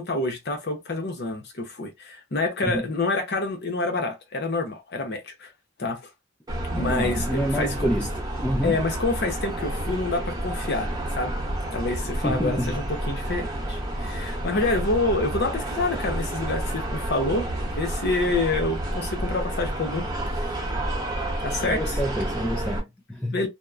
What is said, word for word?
tá hoje, tá? Foi faz alguns anos que eu fui. Na época era, não era caro e não era barato, era normal, era médio, tá? Mas normal faz turista. Uhum. É, mas como faz tempo que eu fui, não dá pra confiar, sabe? Talvez se você fala agora seja um pouquinho diferente. Mas, Rogério, eu vou, eu vou dar uma pesquisada, cara, nesses lugares que você me falou, ver se eu consigo comprar uma passagem comum. Tá certo? Vou gostar, vou gostar.